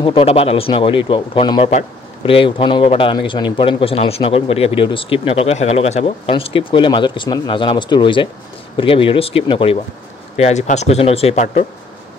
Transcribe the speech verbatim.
সত্তৰটা বাদ আলোচনা কৰিলোঁ এইটো ওঠৰ নম্বৰ পাৰ্ট গতিকে এই ওঠৰ নম্বৰ পাৰ্টত আমি কিছুমান ইম্পৰ্টেণ্ট কুৱেশ্যন আলোচনা কৰিম গতিকে ভিডিঅ'টো স্কিপ নকৰাকৈ শেষলৈকে চাব কাৰণ স্কিপ কৰিলে মাজত কিছুমান নাজানা বস্তু ৰৈ যায় গতিকে ভিডিঅ'টো স্কিপ নকৰিব গতিকে আজি ফাৰ্ষ্ট কুৱেশ্যন লৈছোঁ এই পাৰ্টটোৰ